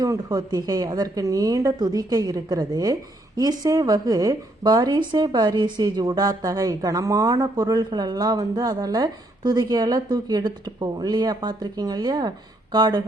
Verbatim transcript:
ஒத்திகை, அதற்கு நீண்ட துதிக்கை இருக்கிறது. ஈசே வகு பாரிசே பாரிசே உடாத்தகை, கனமான பொருள்களெல்லாம் வந்து அதில் துதிக்கையால் தூக்கி எடுத்துகிட்டு போவோம் இல்லையா, பார்த்துருக்கீங்க இல்லையா, காடுகள்